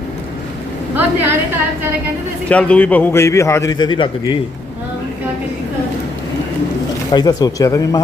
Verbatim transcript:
ਉਹ ਨਿਆਣੇ ਤਾਂ ਵਿਚਾਰੇ ਕਹਿੰਦੇ ਸੀ ਚੱਲ ਦੂਈ ਬਹੂ ਗਈ ਵੀ ਹਾਜ਼ਰੀ ਤੇ ਦੀ ਲੱਗ ਗਈ ਹਾਂ ਕਿਆ ਕਰੀ ਅਸੀਂ ਤਾਂ ਸੋਚਿਆ ਤਾਂ ਵੀ